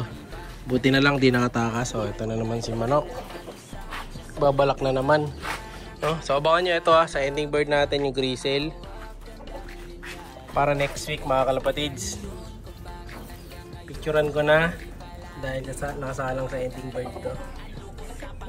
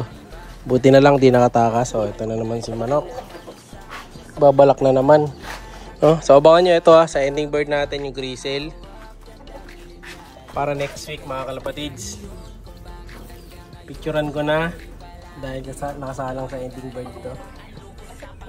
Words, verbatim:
Buti na lang di nakatakas. O, ito na naman si manok. Babalak na naman. Oh, so abangan nyo ito ha, sa ending bird natin yung gristle. Para next week mga kalapatids. Picturean ko na dahil nakasalang sa ending bird ito.